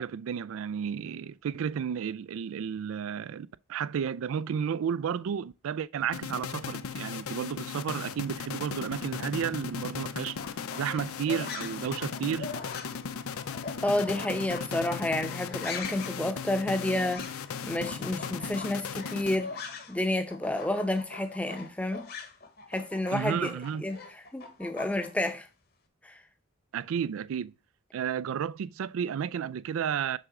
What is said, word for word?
في الدنيا يعني. فكره ان ال ال ال حتى ده ممكن نقول برضو ده بينعكس على سفر يعني. انت برضو في السفر اكيد بتحبي برضو الاماكن الهاديه اللي برضو ما فيهاش زحمه كتير او دوشه كتير. اه دي حقيقة بصراحة، يعني بحب الأماكن تبقى أكتر هادية، مش مش مفيهاش ناس كتير، الدنيا تبقى واخدة مساحتها يعني، فاهم؟ حس إن واحد اها اها ي- يبقى مرتاح. اكيد اكيد. آه، جربتي تسافري اماكن قبل كده